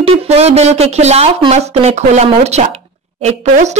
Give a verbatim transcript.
पच्चीस बिल के खिलाफ मस्क ने खोला मोर्चा। एक पोस्ट